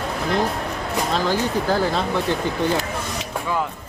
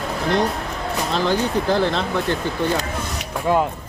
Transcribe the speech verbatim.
อันนี้สองอันร้อยยี่สิบได้เลยนะเบอร์เจ็ดสิบตัวใหญ่แล้วก็